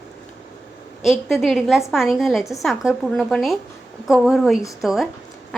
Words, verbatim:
एक ते दीड ग्लास पाणी घालायचं, साखर पूर्णपणे कव्हर होईस्तोवर.